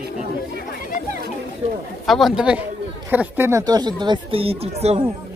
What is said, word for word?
А вон, диви, Христина теж диви стоїть у цьому.